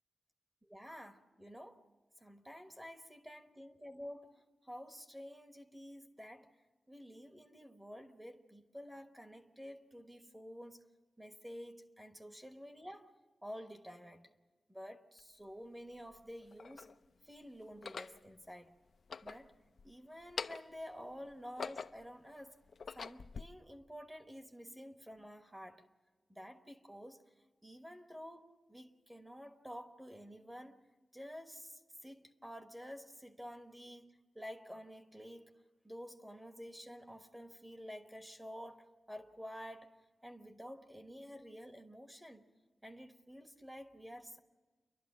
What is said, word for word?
Yeah, you know, sometimes I sit and think about how strange it is that we live in the world where people are connected to the phones, message, and social media all the time. At. But so many of the youth feel loneliness inside. But even when they all noise around us, something important is missing from our heart. That because even though we cannot talk to anyone, just sit or just sit on the like on a click, those conversations often feel like a short or quiet and without any real emotion. And it feels like we are